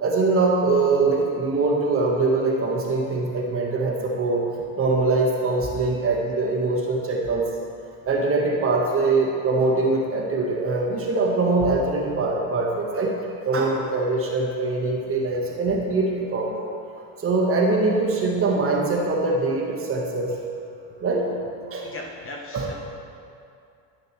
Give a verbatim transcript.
As in not uh, like more to available like counseling things like mental health support, normalized counseling, adding the emotional check-ins, alternative pathway, promoting like activity. Uh, we should uh, promote alternative pa- pathways like promote preparation, training, freelancing, and then creative economy. So, and we need to shift the mindset from the day to success, right? Yep, absolutely.